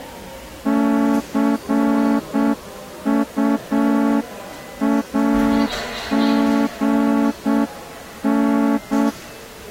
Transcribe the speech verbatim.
(no speech)